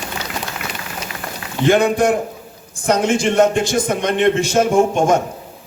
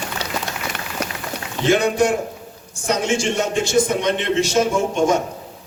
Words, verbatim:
यानंतर सांगली जिल्हाध्यक्ष सन्माननीय विशाल भाऊ पवार